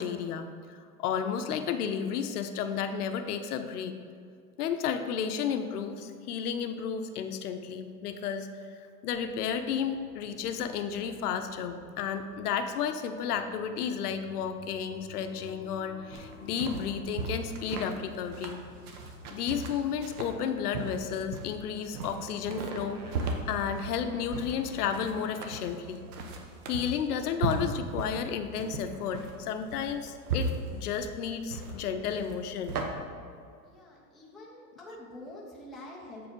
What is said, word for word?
area, almost like a delivery system that never takes a break. When circulation improves, healing improves instantly because the repair team reaches the injury faster, and that's why simple activities like walking, stretching, or deep breathing can speed up recovery. These movements open blood vessels, increase oxygen flow, and help nutrients travel more efficiently. Healing doesn't always require intense effort, sometimes it just needs gentle emotion. Yeah, even our bones rely heavy,